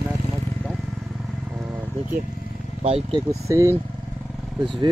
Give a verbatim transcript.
मैं समझ सकता हूँ। और देखिए बाइक के कुछ सीन, कुछ व्यू।